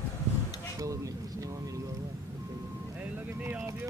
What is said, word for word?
Go with me. So you want me to go away? Hey, look at me, all of you.